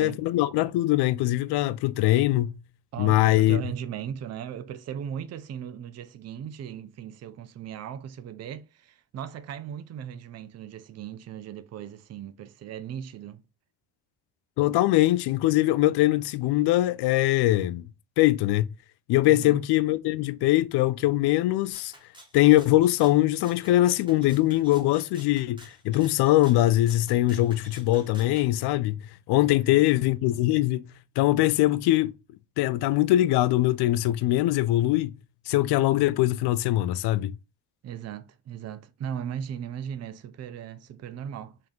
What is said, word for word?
é normal pra tudo, né? Inclusive para pro treino. Óbvio, pro teu Mas rendimento, né? Eu percebo muito assim no, no dia seguinte, enfim, se eu consumir álcool, se eu beber, nossa, cai muito meu rendimento no dia seguinte, no dia depois, assim, perce- é nítido. totalmente. Inclusive, o meu treino de segunda é peito, né? E eu percebo Uhum. que o meu treino de peito é o que eu menos tenho evolução, justamente porque ele é na segunda. E domingo eu gosto de ir para um samba, às vezes tem um jogo de futebol também, sabe? Ontem teve, inclusive. Então eu percebo que te- tá muito ligado ao meu treino ser o que menos evolui, ser o que é logo depois do final de semana, sabe? Exato, exato. Não, imagina, imagina, é super, é super normal.